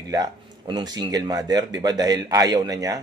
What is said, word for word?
bigla o nung single mother, 'di ba? Dahil ayaw na niya